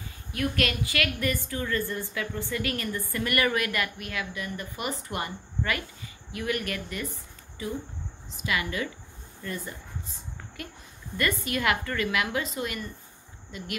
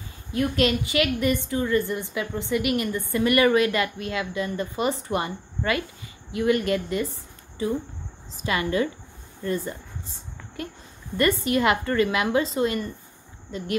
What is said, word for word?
You can check these two results by proceeding in the similar way that we have done the first one, right? You will get this two standard results. Okay, this you have to remember. So in the given